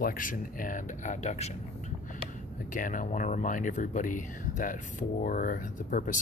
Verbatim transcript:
flexion and adduction. Again, I want to remind everybody that for the purpose